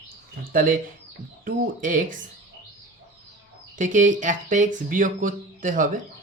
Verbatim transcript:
তাহলে two x থেকে এই একটা এক্স বিয়োগ করতে হবে,